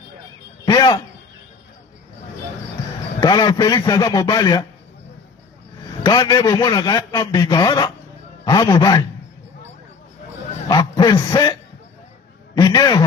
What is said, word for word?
Pia tala Felix aza mobali ya kande bomona kaya mbinga wana a mobali akwese inero